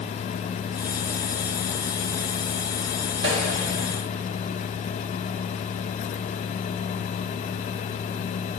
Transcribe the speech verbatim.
(no speech)